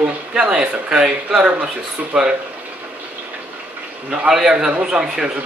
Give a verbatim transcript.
Piana jest ok, klarowność jest super. No ale jak zanurzam się, żeby